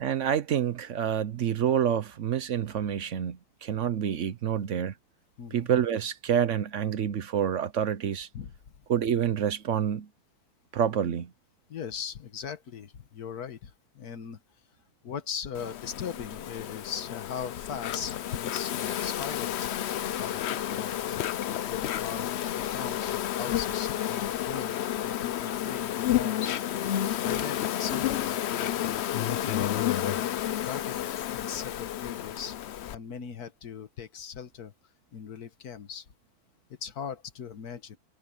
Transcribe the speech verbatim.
And I think uh, the role of misinformation cannot be ignored there. Mhm. People were scared and angry before authorities could even respond properly. Yes, exactly. You're right. And what's uh, disturbing is uh, how fast things uh, spiraled out of control. There are accounts of houses being burned, people fleeing homes, identities being manipulated, targeted in several areas, and many had to take shelter in relief camps. It's hard to imagine.